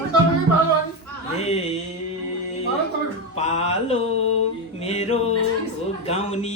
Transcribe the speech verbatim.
पालो मेरो गाउँनी